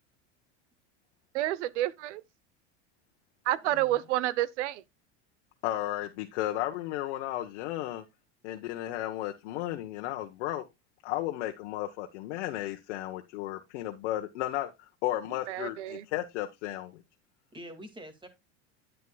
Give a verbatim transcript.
There's a difference. I thought it was one of the same. All right, because I remember when I was young and didn't have much money and I was broke, I would make a motherfucking mayonnaise sandwich or peanut butter, no, not, or a mustard and ketchup sandwich. Yeah, we said, sir.